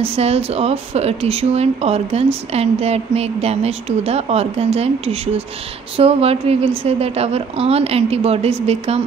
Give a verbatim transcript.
cells of uh, tissue and organs, and that make damage to the organs and tissues. So what we will say that our own antibodies become